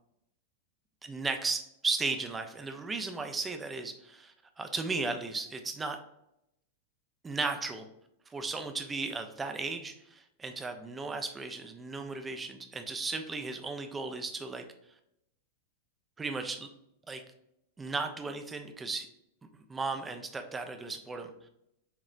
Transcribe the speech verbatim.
the next stage in life. And the reason why I say that is, uh, to me at least, it's not natural for someone to be of that age and to have no aspirations, no motivations, and to simply his only goal is to like pretty much l- like not do anything because mom and stepdad are going to support him.